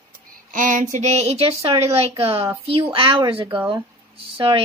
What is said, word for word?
And today, it just started like a few hours ago. Sorry.